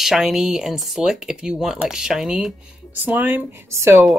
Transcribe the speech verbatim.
shiny and slick if you want like shiny slime. So